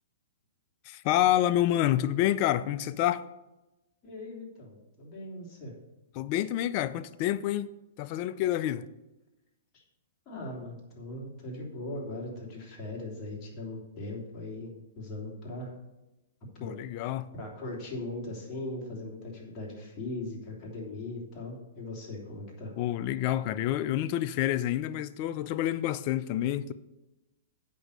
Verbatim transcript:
Fala, meu mano, tudo bem, cara? Como que você tá? E aí, Vitão? Tô bem, e você? Tô bem também, cara. Quanto tempo, hein? Tá fazendo o que da vida? Ah, mano, tô, tô de boa agora, tô de férias aí, tirando um tempo aí, usando pra, Pô, pra, legal. pra curtir muito assim, fazer muita atividade física, academia e tal. E você, como que tá? Pô, legal, cara. Eu, eu não tô de férias ainda, mas tô, tô trabalhando bastante também. Tô